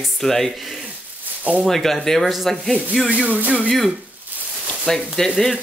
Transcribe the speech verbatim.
It's like, oh my god, they were just like, hey, you, you, you, you. Like, they, they,